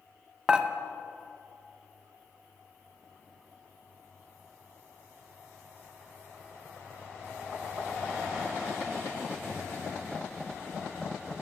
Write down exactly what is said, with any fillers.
(no speech)